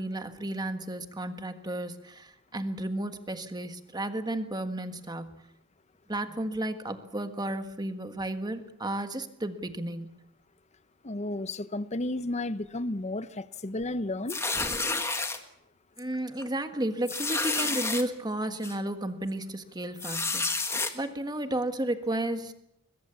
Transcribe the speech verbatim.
freela- freelancers, contractors, and remote specialists rather than permanent staff. Platforms like Upwork or Fiverr Fiverr are just the beginning. Oh, so companies might become more flexible and learn. Mm, exactly. Flexibility can reduce cost and allow companies to scale faster. But you know, it also requires